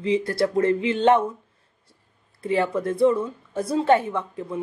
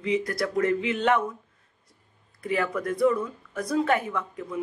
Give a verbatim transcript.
We त्याच्या पुढे will लावून क्रियापदे जोडून अजून काही वाक्य बनवू.